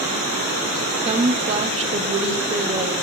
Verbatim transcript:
Come fast, the beautiful world.